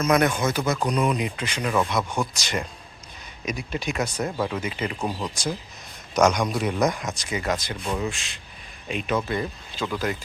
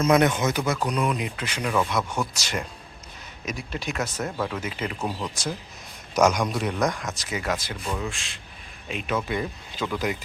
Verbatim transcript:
মানে হয়তো বা কোনো নিউট্রিশনের অভাব হচ্ছে, এদিকটা ঠিক আছে বাট ওই দিকটা এরকম হচ্ছে। তো আলহামদুলিল্লাহ আজকে গাছের বয়স এই টবে চোদ্দো তারিখ